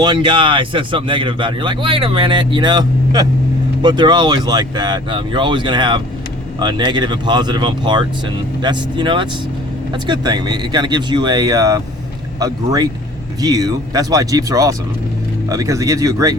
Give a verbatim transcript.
one guy says something negative about it, you're like, wait a minute, you know? But they're always like that. Um, you're always gonna have uh, negative and positive on parts, and that's, you know, that's that's a good thing. I mean, it kind of gives you a uh, a great view. That's why Jeeps are awesome, uh, because it gives you a great